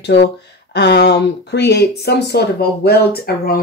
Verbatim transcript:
to um, create some sort of a wealth around